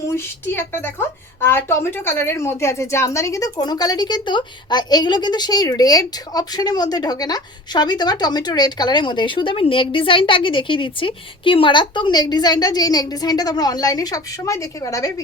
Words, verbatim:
মিষ্টি একটা দেখো টমেটো কালারের মধ্যে আছে। জামদানি কিন্তু কোনো কালারই কিন্তু এগুলো কিন্তু সেই রেড অপশনের মধ্যে ঢোকে না, সবই তোমার টমেটো রেড কালারের মধ্যে। শুধু আমি নেক ডিজাইনটা আগে দেখিয়ে দিচ্ছি, কি মারাত্মক নেক ডিজাইনটা, যেই নেক ডিজাইনটা তোমরা অনলাইনে সবসময় দেখে বেড়াবে।